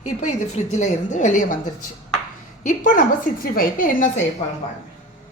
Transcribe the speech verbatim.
இப்போ இது ஃப்ரிட்ஜில் இருந்து வெளியே வந்துருச்சு. இப்போ நம்ம சிக்ஸ்டி ஃபைவ்க்கு என்ன செய்ய போகிறோம் பாருங்கள்.